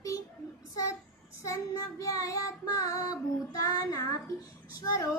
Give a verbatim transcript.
सन्नव्ययात्मा भूतानापि ईश्वरो